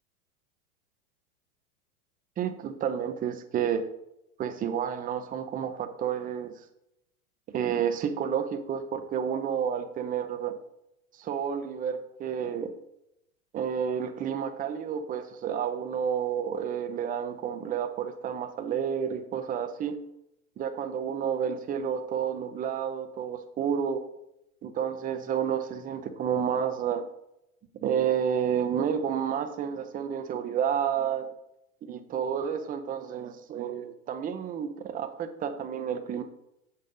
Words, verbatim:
Sí, totalmente. Es que, pues igual, ¿no? Son como factores eh, psicológicos, porque uno al tener sol y ver que eh, el clima cálido, pues a uno eh, le dan como- le da por estar más alegre y cosas así. Ya cuando uno ve el cielo todo nublado, todo oscuro, entonces uno se siente como más, eh, con más sensación de inseguridad y todo eso, entonces eh, también afecta también el clima.